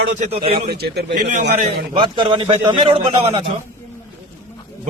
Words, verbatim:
છે તો તેનું અમારે વાત કરવાની. ભાઈ તમે રોડ બનાવવાના છો?